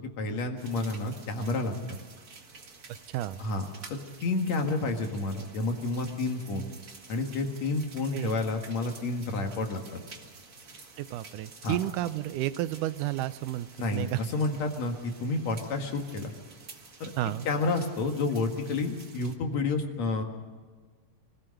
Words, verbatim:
की पहिल्यांदा तुम्हाला ना कॅमेरा लागतात. अच्छा. हां, तर तीन कॅमेरे पाहिजे तुम्हाला या मग किंवा तीन फोन आणि ते तीन फोन ते ठेवायला तुम्हाला तीन ट्रायपॉड लागतात. अरे बापरे! हां. तीन का बरं? एकच बस झाला असं म्हणतात नाही, नाही का? असं म्हणतात ना, की तुम्ही पॉडकास्ट शूट केला, तर एक हां. कॅमेरा असतो जो व्हर्टिकली YouTube व्हिडिओज अ